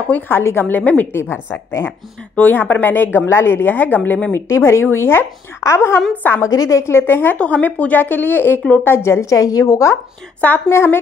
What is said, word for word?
कोई खाली गमले में मिट्टी भर सकते हैं। तो यहाँ पर मैंने एक गमला ले लिया है, गमले में मिट्टी भरी हुई है। अब हम सामग्री देख लेते हैं। तो हमें पूजा के लिए एक लोटा जल चाहिए होगा, साथ में हमें